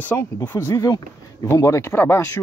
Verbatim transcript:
do fusível e vamos embora aqui para baixo.